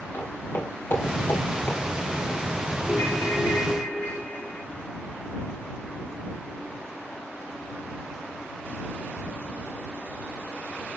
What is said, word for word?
(no speech)